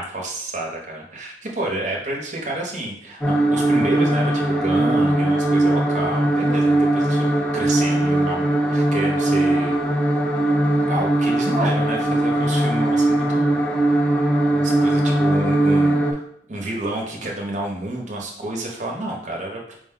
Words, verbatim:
Roçada, cara. Porque, pô, é pra eles ficarem assim. Não, os primeiros, né, era tipo gangue, umas coisas local, beleza. Depois eles foram crescendo, não, querendo ser algo que eles não eram, né? Fazer alguns filmes assim, muito. Essa coisa tipo um, um, um vilão que quer dominar o mundo, umas coisas. Fala, não, cara, era